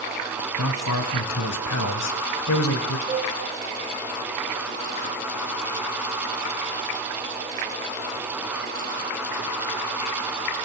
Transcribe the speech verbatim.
Not far from Kill's palace, there was a group.